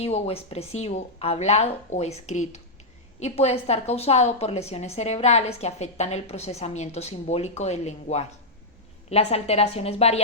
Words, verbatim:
o expresivo, hablado o escrito, y puede estar causado por lesiones cerebrales que afectan el procesamiento simbólico del lenguaje. Las alteraciones variables